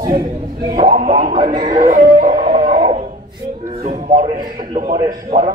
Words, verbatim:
Pamangkanil lumaris lumaris parang